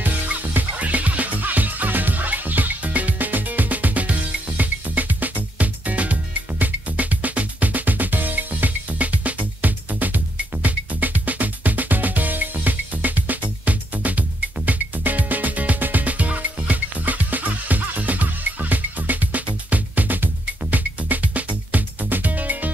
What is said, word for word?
(no speech)